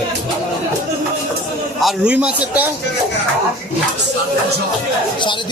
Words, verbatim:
আর রুই মাছেরটা সাড়ে